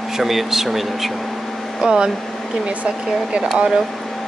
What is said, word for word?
Show me, show me that, show me. Well, um, give me a sec here, I'll get an auto.